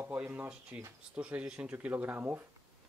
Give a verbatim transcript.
o pojemności stu sześćdziesięciu kilogramów.